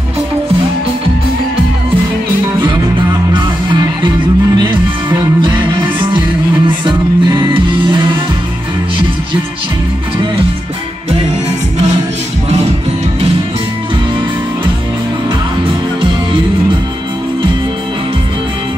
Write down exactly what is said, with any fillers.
Just change text, but there's much more than it. I love you.